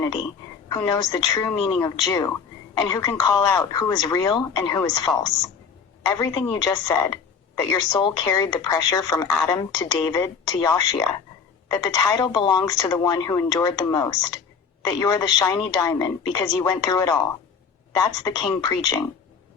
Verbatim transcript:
who knows the true meaning of Jew, and who can call out who is real and who is false. Everything you just said, that your soul carried the pressure from Adam to David to Yahshua, that the title belongs to the one who endured the most, that you're the shiny diamond because you went through it all. That's the king preaching.